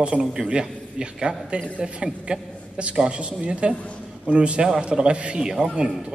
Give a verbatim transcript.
Sånne gule jakker, det, det funker. Det skal ikke så mye til. Og når du ser at det er fire hundre